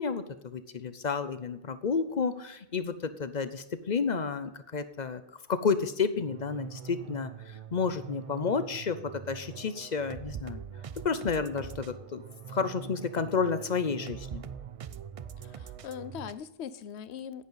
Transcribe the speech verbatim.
вот это выйти или в зал, или на прогулку. И вот эта, да, дисциплина какая-то, в какой-то степени, да, она действительно может мне помочь вот это ощутить, э, не знаю, ну, просто, наверно, даже вот этот, в хорошем смысле, контроль над своей жизнью. Э, да, действительно. И